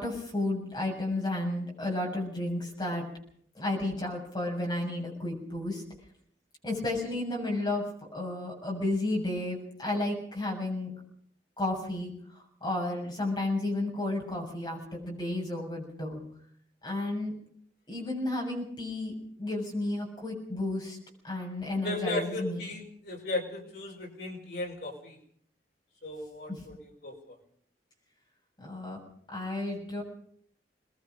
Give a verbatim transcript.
of food items and a lot of drinks that I reach out for when I need a quick boost, especially in the middle of uh, a busy day. I like having coffee or sometimes even cold coffee after the day is over, though. And even having tea gives me a quick boost and So if you had energizes to me. tea, if you had to choose between tea and coffee, so what would you go for? Uh, I don't.